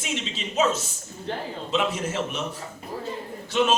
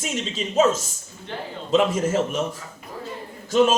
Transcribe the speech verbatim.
seen it begin worse. But I'm here to help, love. So no